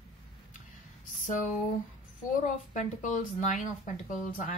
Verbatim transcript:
So four of pentacles, nine of pentacles,